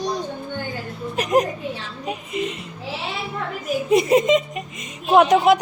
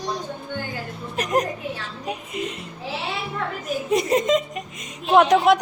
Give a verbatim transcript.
কত কথা